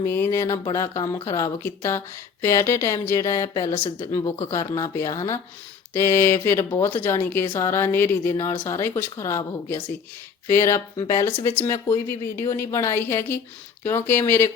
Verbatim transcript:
Main ਹੈ ਨਾ ਬੜਾ ਕੰਮ ਖਰਾਬ ਕੀਤਾ। ਫਿਰ ਐਟ ਏ ਟਾਈਮ ਜਿਹੜਾ ਆ ਪੈਲਸ ਬੁੱਕ ਕਰਨਾ ਪਿਆ ਹੈ ਨਾ, ਅਤੇ ਫਿਰ ਬਹੁਤ ਜਾਣੀ ਕਿ ਸਾਰਾ ਹਨੇਰੀ ਦੇ ਨਾਲ ਸਾਰਾ ਹੀ ਕੁਛ ਖਰਾਬ ਹੋ ਗਿਆ ਸੀ। ਫਿਰ ਪੈਲਸ ਵਿੱਚ ਮੈਂ ਕੋਈ ਵੀ ਵੀਡੀਓ ਨਹੀਂ ਬਣਾਈ ਹੈਗੀ, ਕਿਉਂਕਿ ਮੇਰੇ